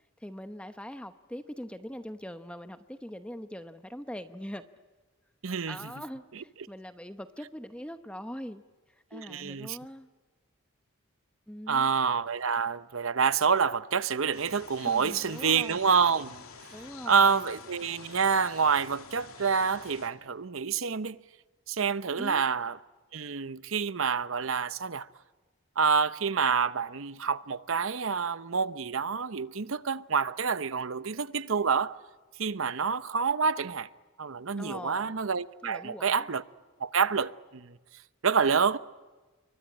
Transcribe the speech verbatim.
thì mình lại phải học tiếp cái chương trình tiếng Anh trong trường, mà mình học tiếp chương trình tiếng Anh trong trường là mình phải đóng tiền. Đó, mình là bị vật chất quyết định ý thức rồi, ai làm được Ừm. luôn á. Ừm. Ờ, vậy là vậy là đa số là vật chất sẽ quyết định ý thức của mỗi Ừm, sinh đúng viên, đúng rồi, hông? đúng Ờ, rồi. vậy thì nha, ngoài vật chất ra á thì bạn thử nghĩ xem đi, xem thử Ừm. là, ừm, khi mà, gọi là, sao nhỉ, ờ, khi mà bạn học một cái, a, môn gì đó, ví dụ kiến thức á, ngoài vật chất ra thì còn lượng kiến thức tiếp thu vào á, khi mà nó khó quá chẳng hạn, hoặc là nó nhiều Ờ, quá, nó gây cho nó bạn một luẩn cái áp quẩn. lực một cái áp lực, ừm, rất là lớn.